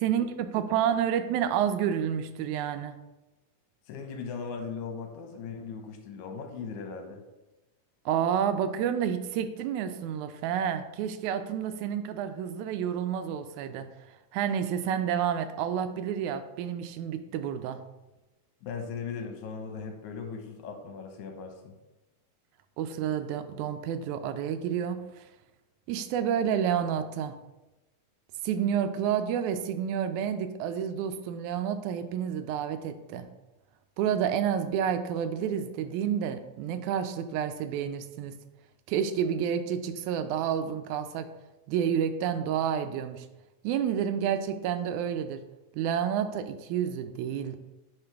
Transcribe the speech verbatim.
Senin gibi papağan öğretmeni az görülmüştür yani. Senin gibi canavar dilli olmaktansa benim gibi kuş dilli olmak iyidir herhalde. Aa bakıyorum da hiç sektirmiyorsun lafı he. Keşke atım da senin kadar hızlı ve yorulmaz olsaydı. Her neyse sen devam et. Allah bilir ya benim işim bitti burada. Ben seni bilirim. Sonunda da hep böyle huysuz at numarası yaparsın. O sırada De- Don Pedro araya giriyor. İşte böyle Leonata. Signor Claudio ve Signor Benedict aziz dostum Leonata hepinizi davet etti. Burada en az bir ay kalabiliriz dediğimde ne karşılık verse beğenirsiniz. Keşke bir gerekçe çıksa da daha uzun kalsak diye yürekten dua ediyormuş. Yemin ederim gerçekten de öyledir. Leonata iki yüzlü değil.